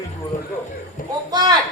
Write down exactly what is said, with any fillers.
પોપટ